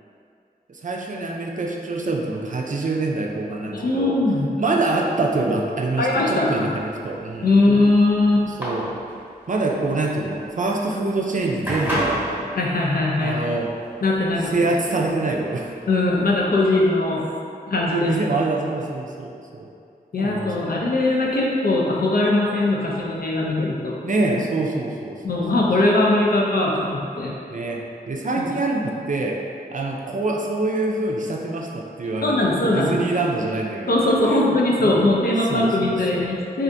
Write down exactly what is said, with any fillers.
最初にアメリカ出張した時もはちじゅうねんだいこう半なんですけど、まだあったというのはありました。ありました。中にありますと。うーん。そう。まだこう、なんていうの、ファーストフードチェーンに全部、はいはいはいはい。なんとなく。制圧されてないよね。うん、まだ個人の感じですね。ある、そうそうそうそう。いや、そう、あれは結構憧れません、昔の映画見てると。ねえ、そうそうそうそう。あ、これがアメリカかと思って。ね。で、最近あるのって、あの、こう、そういう風に仕立てましたっていう、あの、ディズニーランドじゃないんだけど。そうそうそう、本当にそう、もうテーマパークみたいにして、